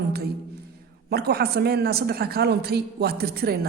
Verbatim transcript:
marka waxaan sameeynaa saddexda ka luntay waa tirtirayna